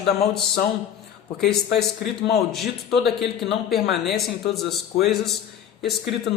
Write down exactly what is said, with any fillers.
da maldição, porque está escrito: maldito todo aquele que não permanece em todas as coisas escritas